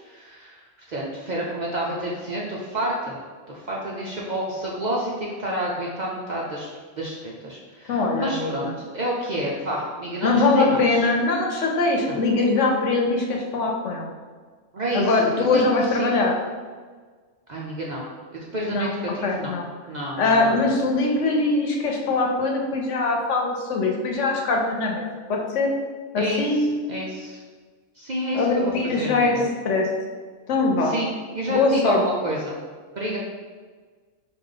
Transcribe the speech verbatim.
Portanto, era como eu estava-te a dizer, estou farta. Estou farta de encher bolos a gloss e ter que estar a aguentar metade das, das tretas. Então, olha, Mas amiga, pronto, é o que é. Vá, amiga, não não te vale a chateies. pena. Não, não te chateias. Ligas já para ele e diz que queres falar com ele. É isso, Agora, tu eu hoje não tenho vais trabalhar. cinco. Ai, amiga, não. Eu depois da Não, noite que eu ok, tive, não. não. Não, não, Ah, não, não. mas liga-lhe e diz que queres falar com ele, depois já fala sobre isso. Depois já há as cartas na mesa. Pode ser? É Assim, isso, é isso. Sim, é isso que eu vou alivias fazer, já amiga. esse stress. Então vá. Sim, e já Boa te digo sorte. alguma coisa. Obrigada.